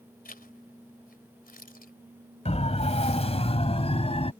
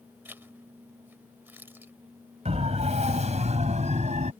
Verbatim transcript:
(no speech)